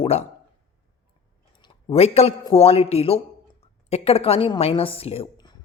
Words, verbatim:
కూడా వెహికల్ క్వాలిటీలో ఎక్కడ కానీ మైనస్ లేవు.